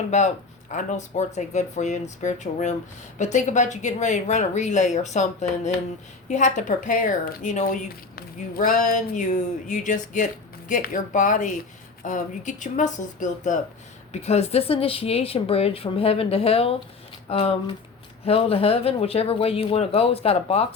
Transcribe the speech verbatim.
about, I know sports ain't good for you in the spiritual realm, but think about you getting ready to run a relay or something, and you have to prepare. You know, you you run, you you just get get your body, um, you get your muscles built up, because this initiation bridge from heaven to hell, um, hell to heaven, whichever way you want to go, it's got a box